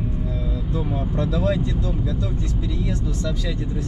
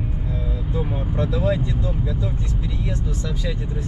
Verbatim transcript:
дома. Продавайте дом, готовьтесь к переезду, сообщайте друзьям.